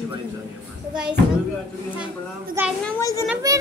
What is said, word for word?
तो गाइस तो गाइस मैं बोल दूं ना फिर